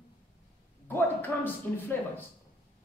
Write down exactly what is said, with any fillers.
God comes in flavors.